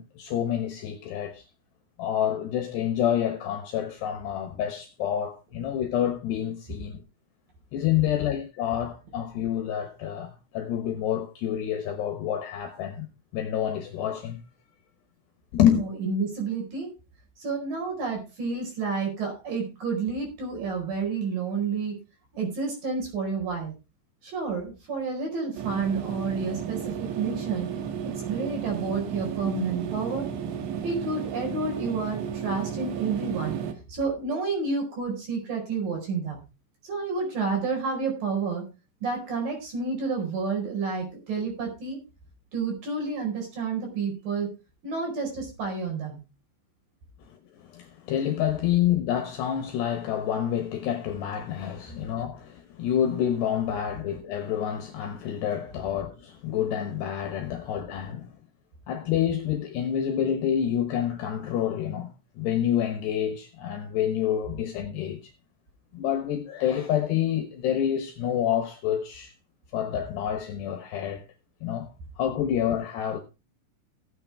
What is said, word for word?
so many secrets, or just enjoy a concert from a best spot, you know, without being seen? Isn't there like part of you that uh, that would be more curious about what happened when no one is watching? Oh, invisibility. So now that feels like uh, it could lead to a very lonely existence for a while. Sure, for a little fun or a specific mission, it's great about your permanent power. It could erode you are trusting everyone. So knowing you could secretly watching them. So I would rather have a power that connects me to the world like telepathy to truly understand the people, not just to spy on them. Telepathy, that sounds like a one-way ticket to madness. You know, you would be bombarded with everyone's unfiltered thoughts, good and bad at the all time. At least with invisibility, you can control, you know, when you engage and when you disengage. But with telepathy, there is no off switch for that noise in your head. You know, how could you ever have?